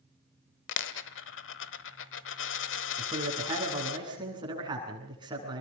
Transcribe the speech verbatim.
I put it at the head of our nicest things that ever happened, except my